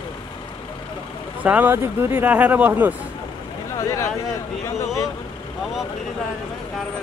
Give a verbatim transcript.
सामाजिक दूरी राखेर बस्नुस्।